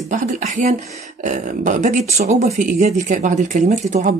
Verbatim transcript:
بعض الأحيان بجد صعوبة في إيجاد بعض الكلمات لتعبر